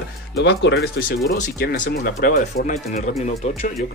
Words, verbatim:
Lo va a correr, estoy seguro. Si quieren hacemos la prueba de Fortnite en el Redmi Note ocho, yo